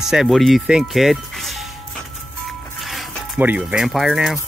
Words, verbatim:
Said, what do you think, kid? What are you, a vampire now?